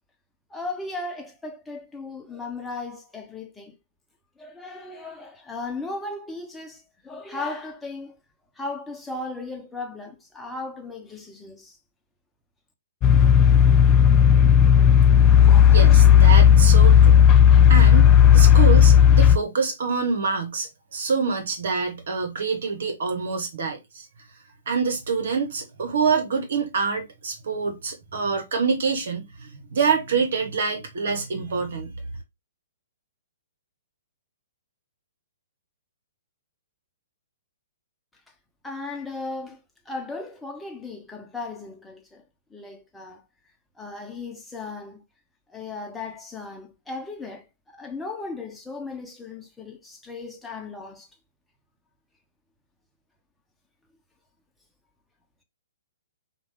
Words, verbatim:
Uh, we are expected to memorize everything. Uh, no one teaches how to think, how to solve real problems, how to make decisions. Yes, that's so true. And schools they focus on marks so much that uh, creativity almost dies. And the students who are good in art, sports, or communication, they are treated like less important. And uh, uh, don't forget the comparison culture. Like uh, uh, his son, uh, that son, everywhere. Uh, no wonder so many students feel stressed and lost.